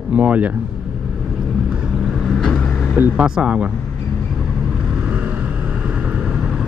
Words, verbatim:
molha. Ele passa água.